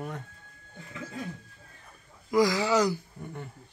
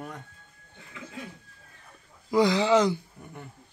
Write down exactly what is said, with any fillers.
Mahal.